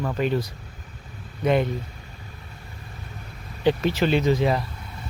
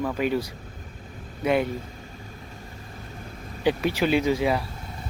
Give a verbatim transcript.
માં પડ્યું છે ગાયર્યું એક પીછું લીધું છે આ